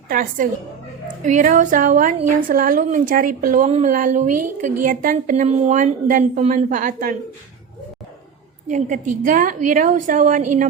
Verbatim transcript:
Wirausahawan yang selalu mencari peluang melalui kegiatan penemuan dan pemanfaatan. Yang ketiga, wirausahawan inovasi